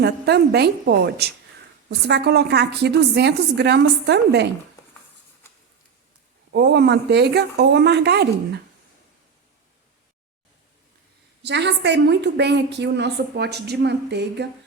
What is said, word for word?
Também pode. Você vai colocar aqui duzentas gramas também. Ou a manteiga ou a margarina. Já raspei muito bem aqui o nosso pote de manteiga.